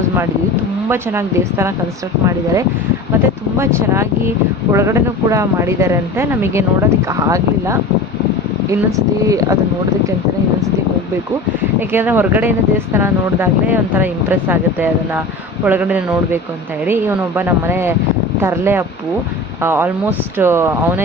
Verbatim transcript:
ಮಾಡಿದ್ವಿ. ತುಂಬ ಚೆನ್ನಾಗಿ ದೇವಸ್ಥಾನ ಕನ್ಸ್ಟ್ರಕ್ಟ್ ಮಾಡಿದ್ದಾರೆ ಮತ್ತು ತುಂಬ ಚೆನ್ನಾಗಿ ಒಳಗಡೆನೂ ಕೂಡ ಮಾಡಿದ್ದಾರೆ ಅಂತೆ. ನಮಗೆ ನೋಡೋದಕ್ಕೆ ಆಗಲಿಲ್ಲ, ಇನ್ನೊಂದ್ಸತಿ ಅದು ನೋಡೋದಕ್ಕೆ ಅಂತಲೇ ಇನ್ನೊಂದ್ಸತಿ ಹೋಗಬೇಕು. ಏಕೆಂದರೆ ಹೊರಗಡೆಯಿಂದ ದೇವಸ್ಥಾನ ನೋಡಿದಾಗಲೇ ಒಂಥರ ಇಂಪ್ರೆಸ್ ಆಗುತ್ತೆ, ಅದನ್ನು ಒಳಗಡೆ ನೋಡಬೇಕು ಅಂತ ಹೇಳಿ. ಇವನೊಬ್ಬ ನಮ್ಮನೆ ತರಲೆ ಅಪ್ಪು, ಆಲ್ಮೋಸ್ಟ್ ಅವನೇ